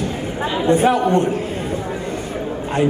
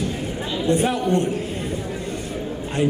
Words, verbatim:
without one. I